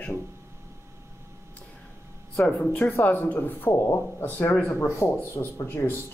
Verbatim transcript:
So from two thousand four, a series of reports was produced